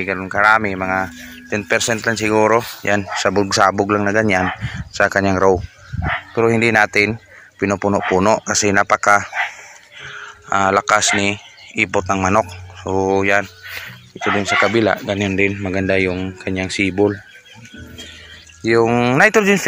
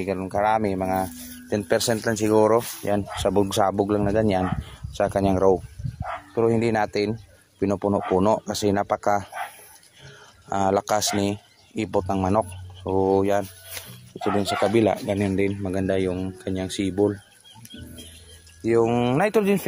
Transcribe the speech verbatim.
Ganun karami, mga ten percent lang siguro. Yan, sabog-sabog lang na ganyan sa kanyang row. Pero hindi natin pinupuno-puno kasi napaka uh, lakas ni ipot ng manok. So yan, ito din sa kabila, ganyan din, maganda yung kanyang sibol. Yung nitrogen